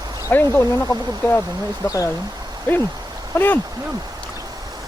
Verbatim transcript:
Ayun doon, yung nakabukod kaya doon. May isda kaya yun. Ayun! Ano yan? Ayun!